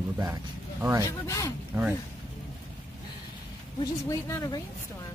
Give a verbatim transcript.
We're back. All right. Yeah, we're back. All right. We're just waiting on a rainstorm.